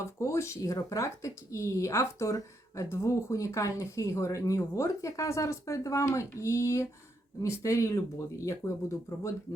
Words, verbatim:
коуч, ігропрактик і автор двох унікальних ігор New World, яка зараз перед вами, і Містерії любові, яку я буду проводити